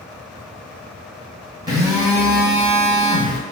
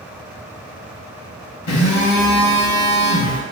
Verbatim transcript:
(no speech)